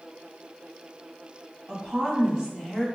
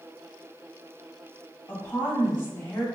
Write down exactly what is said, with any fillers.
Upon this, the hair